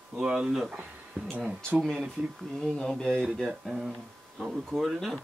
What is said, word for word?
Who all in there? Mm, two minutes if you, you ain't gonna be able to get. Um, I'm recording now.